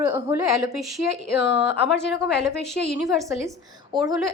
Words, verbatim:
হলো অ্যালোপেশিয়া, আমার যেরকম অ্যালোপেশিয়া ইউনিভার্সালিস, ওর হলো